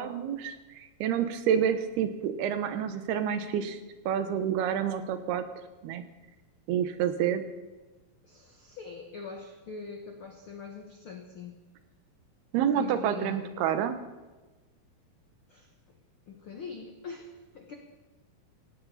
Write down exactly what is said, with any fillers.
eu não percebo esse tipo, era mais, não sei se era mais fixe quase alugar a Moto quatro, né? E fazer. Sim, eu acho que é capaz de ser mais interessante, sim. Uma Moto quatro é muito cara? Um bocadinho.